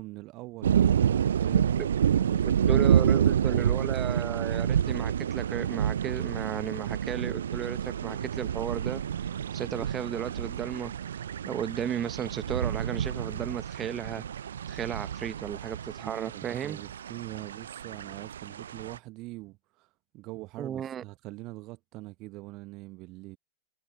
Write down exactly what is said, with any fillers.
من الاول. قلت له رضيت للولا يا ريتني ما حكيت لك ما حكيت يعني ما حكالي. قلت له يا ريتك ما حكيت لي الحوار ده، ساعتها بخاف دلوقتي في الضلمه لو قدامي مثلا ستاره ولا حاجه انا شايفها في الضلمه تخيلها تخيلها عفريت ولا حاجه بتتحرك، فاهم؟ فيها بص انا قاعد في البيت لوحدي وجو حر، بس مم. هتخليني اتغطى انا كده وانا نايم بالليل.